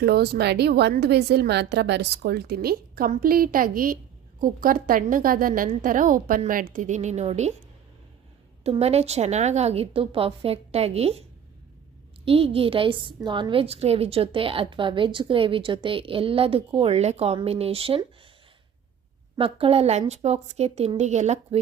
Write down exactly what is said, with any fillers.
Close ಮಾಡಿ ಒಂದು whistle ಮಾತ್ರ ಬರೆಸ್ಕೊಳ್ತೀನಿ. ಕಂಪ್ಲೀಟಾಗಿ ಕುಕ್ಕರ್ ತಣ್ಣಗಾದ ನಂತರ ಓಪನ್ ಮಾಡ್ತಿದ್ದೀನಿ. ನೋಡಿ ತುಂಬಾ ಚೆನ್ನಾಗಾಗಿತ್ತು, ಪರ್ಫೆಕ್ಟಾಗಿ. ಈ ghee rice non veg gravy ಜೊತೆ ಅಥವಾ ವೆಜ್ ಗ್ರೇವಿ ಜೊತೆ ಎಲ್ಲದಕ್ಕೂ ಒಳ್ಳೆ ಕಾಂಬಿನೇಷನ್. ಮಕ್ಕಳ ಲಂಚ್ ಬಾಕ್ಸ್ಗೆ ತಿಂಡಿಗೆಲ್ಲ ಕ್ವಿಕ್